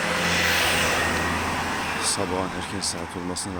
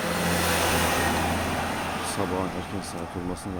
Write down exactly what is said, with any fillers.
Sabahın erken saat olmasına